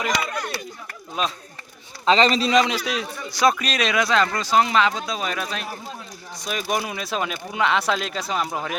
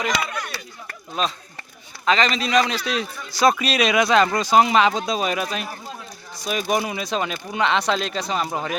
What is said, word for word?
ल आगामी दिनमा पनि यस्तै सक्रिय रहेर चाहिँ हाम्रो सङ्घमा आबद्ध भएर चाहिँ सहयोग गर्नुहुनेछ भन्ने पूर्ण आशा लिएका छौँ हाम्रो हरिया